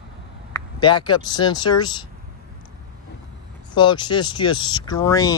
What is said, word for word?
Backup sensors. Folks, this just screams